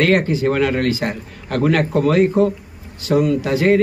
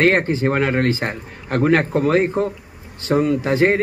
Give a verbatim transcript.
tareas que se van a realizar. Algunas, como dijo, son talleres.